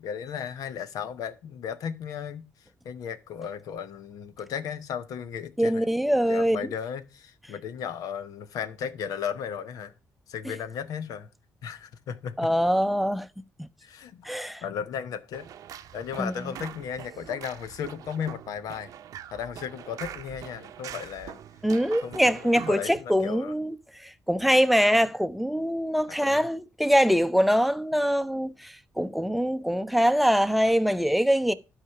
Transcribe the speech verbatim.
bé đến là hai lẻ sáu, bé bé thích ờ, cái nhạc của của của Jack ấy. Sau tôi nghĩ chết Thiên rồi, Lý kiểu ơi. mấy đứa mấy đứa nhỏ fan Jack giờ đã lớn vậy rồi ấy hả, sinh viên năm nhất hết rồi. Ờ. Và lớn nhanh thật chứ. Ờ, nhưng mà tôi không thích nghe nhạc của Jack đâu, hồi xưa cũng có nghe một vài bài, thật ra hồi xưa cũng có thích nghe nha, không phải là Ừ, không không nhạc nhạc không của ấy, Jack nó cũng kiểu cũng hay mà cũng nó khá, cái giai điệu của nó, nó cũng cũng cũng khá là hay mà dễ gây nghiện.